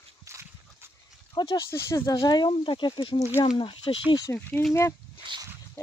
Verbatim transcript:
Chociaż też się zdarzają, tak jak już mówiłam na wcześniejszym filmie,